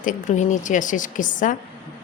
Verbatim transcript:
प्रत्येक गृहिणीची अशीच किस्सा